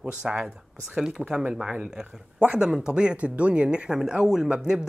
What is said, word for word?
والسعادة. بس خليك مكمل معايا للآخر. واحدة من طبيعة الدنيا ان احنا من اول ما بنبدأ